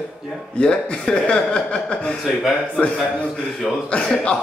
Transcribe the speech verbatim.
Yeah. Yeah? Yeah. Not too bad. Not, bad, not as good as yours.